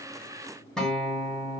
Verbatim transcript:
(no speech)